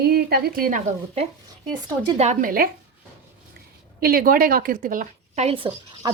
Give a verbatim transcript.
ನೀಟಾಗಿ ಕ್ಲೀನ್ ಆಗೋಗುತ್ತೆ. ಇಷ್ಟು ಉಜ್ಜಿದ್ದಾದಮೇಲೆ ಇಲ್ಲಿ ಗೋಡೆಗೆ ಹಾಕಿರ್ತೀವಲ್ಲ ಟೈಲ್ಸು,